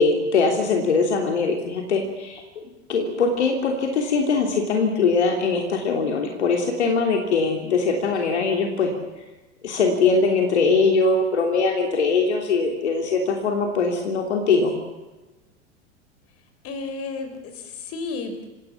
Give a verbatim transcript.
eh, te hace sentir de esa manera. Y fíjate, que, ¿por qué, por qué te sientes así tan incluida en estas reuniones? Por ese tema de que de cierta manera ellos pues se entienden entre ellos, bromean entre ellos y de, de cierta forma pues no contigo. Eh, sí,